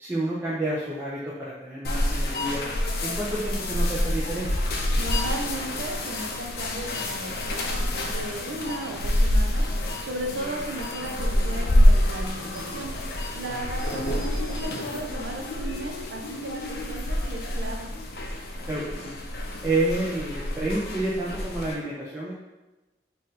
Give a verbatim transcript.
Si uno cambia sus hábitos para tener más energía, ¿en cuánto tiempo se nota esa diferencia? Normalmente se nota a través de una o dos semanas, sobre todo se mejora con el sueño y la alimentación. La Pero, ¿el tren influye tanto como la alimentación?